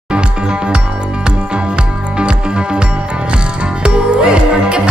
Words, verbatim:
(no speech)